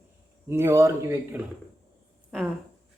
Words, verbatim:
ഇനി ഓറഞ്ച് വെക്കണം. ആ